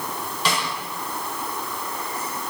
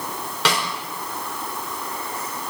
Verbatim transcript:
(no speech)